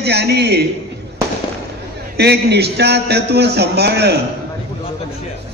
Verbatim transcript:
ज्यांनी एक निष्ठा तत्व सांभाळलं